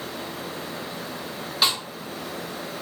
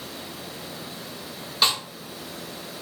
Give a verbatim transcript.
(no speech)